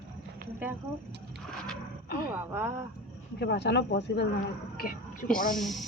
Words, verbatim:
দেখো ও বাবা, ওকে বাঁচানো পসিবল না, ওকে কিছু করার নেই।